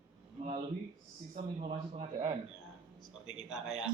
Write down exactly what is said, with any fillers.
melalui sistem informasi pengadaan. Seperti kita kayak